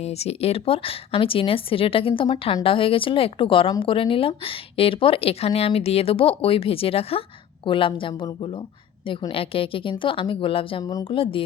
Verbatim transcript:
নিয়েছি। এরপর আমি চিনের সিরেটা কিন্তু আমার ঠান্ডা হয়ে গেছিলো, একটু গরম করে নিলাম। এরপর এখানে আমি দিয়ে দেবো ওই ভেজে রাখা গোলাপ জামুনগুলো। দেখুন একে একে কিন্তু আমি গোলাপ জামুনগুলো দিয়ে